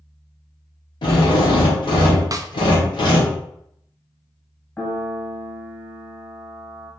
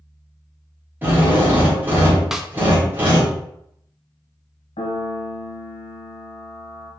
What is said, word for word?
(no speech)